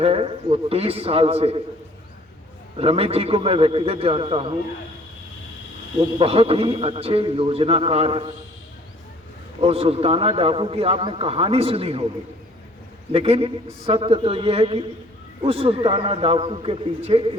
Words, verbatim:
है वो तीस साल से रमेश जी को मैं व्यक्तिगत जानता हूँ। वो बहुत ही अच्छे योजनाकार है और सुल्ताना डाकू की आपने कहानी सुनी होगी, लेकिन सत्य तो ये है कि उस सुल्ताना डाकू के पीछे